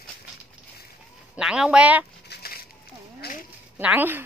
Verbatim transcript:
Nặng không be? Nặng.